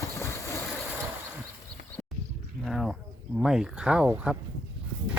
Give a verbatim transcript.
อ้าวไม่เข้าครับ